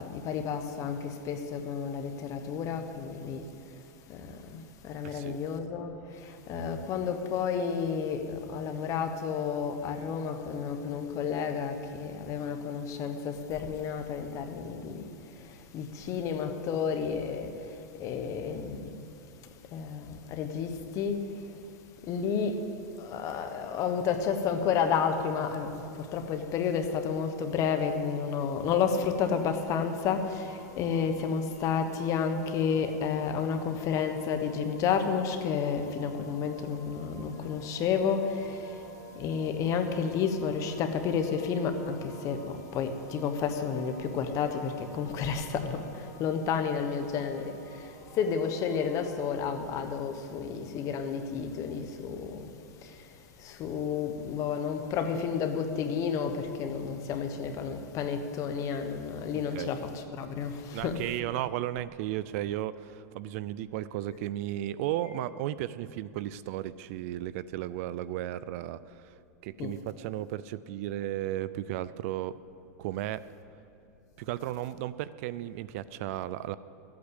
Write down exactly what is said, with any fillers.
di pari passo anche spesso con la letteratura, quindi eh, era meraviglioso. Eh, quando poi ho lavorato a Roma con, con un collega che aveva una conoscenza sterminata in termini di, di cinema, attori e, e eh, registi, lì uh, ho avuto accesso ancora ad altri, ma purtroppo il periodo è stato molto breve, quindi non, ho, non l'ho sfruttato abbastanza. E siamo stati anche eh, a una conferenza di Jim Jarmusch che fino a quel momento non, non conoscevo, e, e anche lì sono riuscita a capire i suoi film, anche se oh, poi ti confesso non li ho più guardati perché comunque restano lontani dal mio genere. Se devo scegliere da sola vado sui, sui grandi titoli, su, su boh, non proprio film da botteghino, perché non, non siamo i cinepanettoni, eh, lì non okay. ce la faccio proprio. Neanche io, no, quello neanche io, cioè io ho bisogno di qualcosa che mi... O, ma, o mi piacciono i film quelli storici legati alla, alla guerra, che, che mm. mi facciano percepire più che altro com'è, più che altro non, non perché mi, mi piaccia la, la